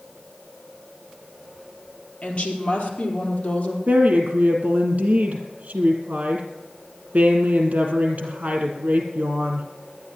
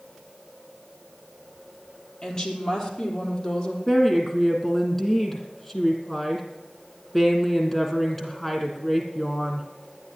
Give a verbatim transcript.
"And she must be one of those very agreeable indeed," she replied, vainly endeavouring to hide a great yawn.